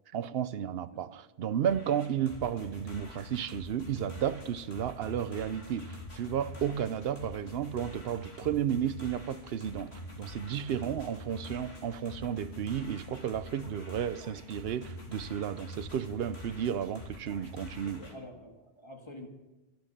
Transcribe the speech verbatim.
En France, il n'y en a pas. Donc, même quand ils parlent de démocratie chez eux, ils adaptent cela à leur réalité. Tu vois, au Canada, par exemple, on te parle du Premier ministre, il n'y a pas de président. Donc, c'est différent en fonction, en fonction des pays. Et je crois que l'Afrique devrait s'inspirer de cela. Donc, c'est ce que je voulais un peu dire avant que tu continues. Absolument.